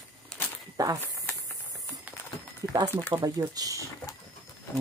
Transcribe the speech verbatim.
Itaas. Itaas mo pa ba, Yuch?